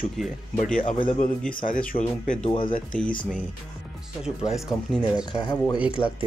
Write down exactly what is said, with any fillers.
चुकी है, बट ये अवेलेबल होगी सारे शोरूम पे दो हज़ार तेईस में ही। इसका जो प्राइस कंपनी ने रखा है वो एक लाख